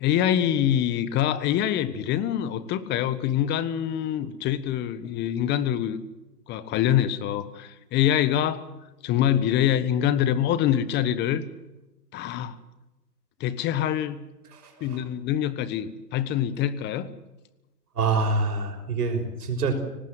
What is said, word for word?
에이아이가 에이아이의 미래는 어떨까요? 그 인간 저희들 이 인간들과 관련해서 에이아이가 정말 미래의 인간들의 모든 일자리를 다 대체할 수 있는 능력까지 발전이 될까요? 아 이게 진짜